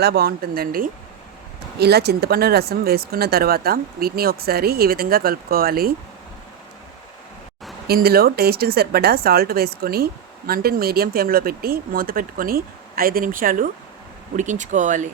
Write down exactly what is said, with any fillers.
చాలా బాగుంటుందండి. ఇలా చింతపండు రసం వేసుకున్న తర్వాత వీటిని ఒకసారి ఈ విధంగా కలుపుకోవాలి. ఇందులో టేస్ట్కి సరిపడా సాల్ట్ వేసుకొని మంటని మీడియం ఫ్లేమ్లో పెట్టి మూత పెట్టుకొని ఐదు నిమిషాలు ఉడికించుకోవాలి.